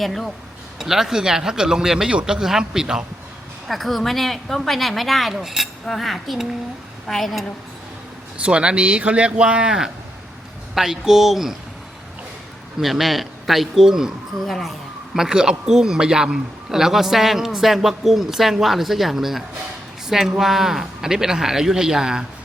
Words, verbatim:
เรียนลูกแล้วคือไงถ้าเกิดโรงเรียนไม่หยุดก็คือห้ามปิดหรอก็คือไม่ได้ต้องไปไหนไม่ได้ลูกก็หากินไปนะลูกส่วนอันนี้เขาเรียกว่าไตกุ้งแม่แม่ไตกุ้งคืออะไรอ่ะมันคือเอากุ้งมายำแล้วก็แซงแซงว่ากุ้งแซงว่าอะไรสักอย่างหนึ่งอ่ะแซงว่าอันนี้เป็นอาหารอยุธยา